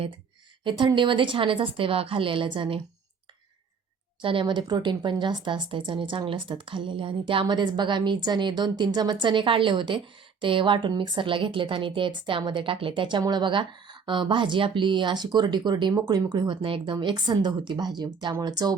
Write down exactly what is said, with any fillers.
हे थंडीमध्ये छानच असते बा खाल्लेलं चणे. चण्यामध्ये प्रोटीन पण जास्त असते, चणे चांगले असतात खाल्लेले. आणि त्यामध्येच बघा मी चणे दोन तीन चमच चणे काढले होते, ते वाटून मिक्सरला घेतलेत आणि तेच त्यामध्ये टाकले. त्याच्यामुळं बघा भाजी आपली अशी कोरडी कोरडी मोकळी मोकळी होत नाही, एकदम एकसंध होती भाजी. त्यामुळं चव